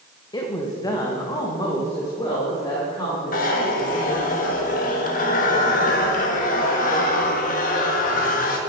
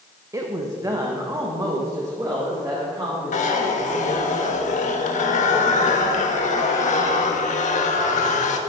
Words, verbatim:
It was done almost as well as that of Conflict Castle, you know, so